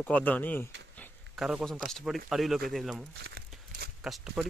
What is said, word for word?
కోద్దామని కర్ర కోసం కష్టపడి అడవిలోకి అయితే వెళ్ళాము. కష్టపడి